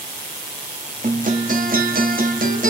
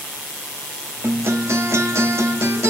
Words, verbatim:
(no speech)